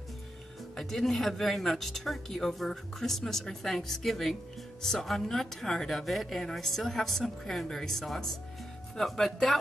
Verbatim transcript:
I didn't have very much turkey over Christmas or Thanksgiving, so I'm not tired of it, and I still have some cranberry sauce. So, but that